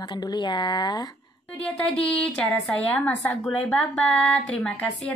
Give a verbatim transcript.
Makan dulu ya. Itu dia tadi cara saya masak gulai babat. Terima kasih ya